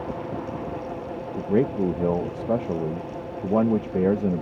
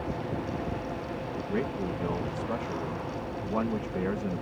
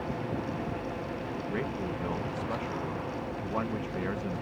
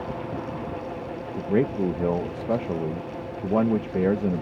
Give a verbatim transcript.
The Great Blue Hill especially, the one which bears an